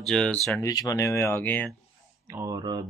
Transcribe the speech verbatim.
आज सैंडविच बने हुए आ गए हैं और